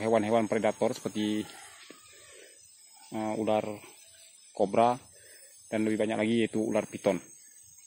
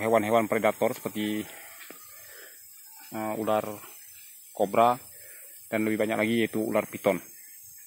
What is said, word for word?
hewan-hewan predator seperti uh, ular kobra dan lebih banyak lagi yaitu ular piton.